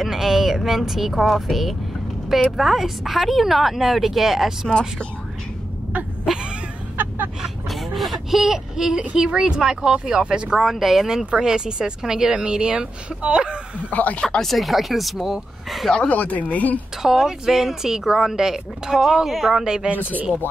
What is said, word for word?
in a venti coffee. Babe, that is, how do you not know to get a small straw? he, he, he reads my coffee off as grande, and then for his, he says, can I get a medium? Oh. I, I say, can I get a small? I don't know what they mean. Tall venti grande. Tall grande venti.